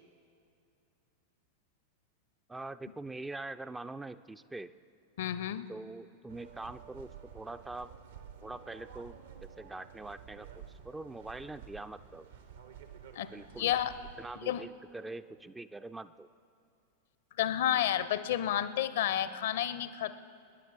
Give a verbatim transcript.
आ, देखो मेरी राय अगर मानो ना इस चीज पे, हम्म तो हम्म। तुम एक काम करो, उसको थोड़ा सा, थोड़ा पहले तो जैसे डांटने वाटने का कोशिश करो, और मोबाइल ना दिया मत करो। अ- बिल्कुल या मत, कितना भी ये जिद करे कुछ भी करे मत दो। कहाँ यार, बच्चे मानते ही कहाँ है, खाना ही नहीं खा